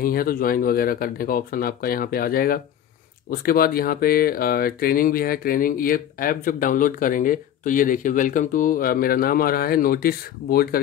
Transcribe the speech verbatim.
नहीं है तो ज्वाइन वगैरह करने का ऑप्शन आपका यहाँ पे आ जाएगा। उसके बाद यहाँ पे ट्रेनिंग भी है। ट्रेनिंग ये ऐप जब डाउनलोड करेंगे तो ये देखिए वेलकम टू मेरा नाम आ रहा है, नोटिस बोर्ड कर